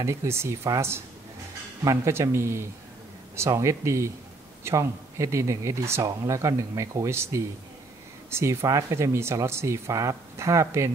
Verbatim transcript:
อันนี้คือ ซี Fast มันก็จะมีสอง เอส ดี ช่อง เอส ดี หนึ่ง เอส ดี สอง แล้วก็หนึ่ง Micro เอส ดี ซี Fast ก็จะมีสล็อต ซี Fast ถ้าเป็น